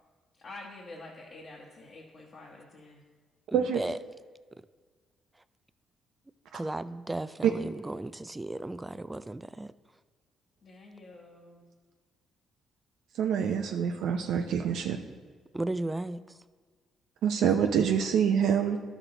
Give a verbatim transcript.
I give it like an eight out of ten, eight point five out of ten. What's your bet? Because I definitely am going to see it. I'm glad it wasn't bad. Daniel. Somebody answer me before I start kicking shit. What did you ask? I said, what did you see, him?